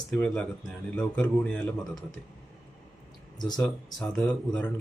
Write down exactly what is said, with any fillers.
जास्त वेळ लागत नाही आणि लवकर गुण यायला मदत होते. जसं साधं उदाहरण